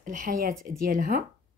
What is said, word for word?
الحياه ديالها